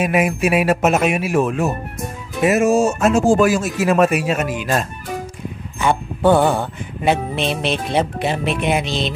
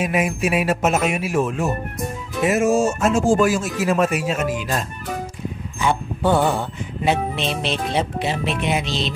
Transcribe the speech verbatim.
ninety-nine na pala kayo ni Lolo. Pero ano po ba yung ikinamatay niya kanina? Apo, nagme-make love kami kanina.